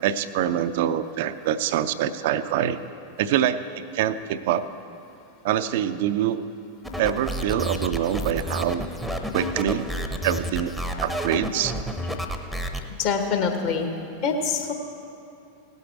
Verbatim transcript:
Experimental tech, that sounds like sci-fi. I feel like I can't keep up. Honestly, do you ever feel overwhelmed by how quickly everything upgrades? Definitely. It's